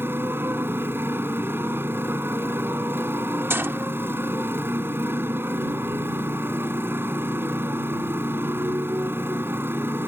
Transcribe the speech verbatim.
(no speech)